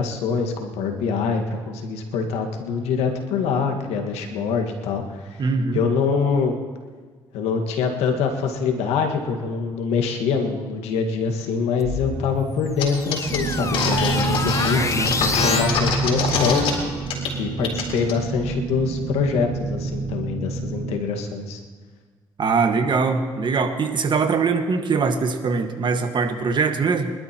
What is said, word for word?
ações com Power B I para conseguir exportar tudo direto por lá, criar dashboard e tal. Uhum. Eu não eu não tinha tanta facilidade porque eu não, não mexia no, no dia a dia assim, mas eu tava por dentro assim, sabe? E participei bastante dos projetos assim também, dessas integrações. Ah, legal, legal. E você estava trabalhando com o que lá especificamente? Mais essa parte do projeto mesmo?